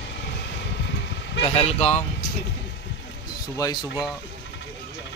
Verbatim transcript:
पहलगाम सुबह ही सुबह